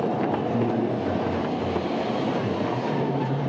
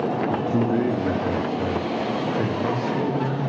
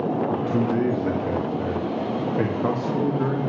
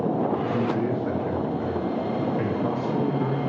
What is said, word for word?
Thank you.